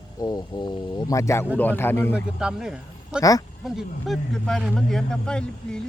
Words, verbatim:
โอ้โหมาจากอุดรธานีฮะมันยืนปึ๊บขึ้นไปเนี่ยมันเห็นกับไฟลี